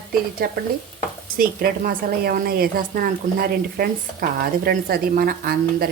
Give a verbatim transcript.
చెప్పండి, సీక్రెట్ మసాలా ఏమన్నా వేసేస్తున్నాను అనుకుంటున్నారేంటి ఫ్రెండ్స్? కాదు ఫ్రెండ్స్, అది మన అందరి